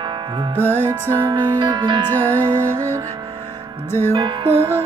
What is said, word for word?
Goodbye, tell me you've been dying. They were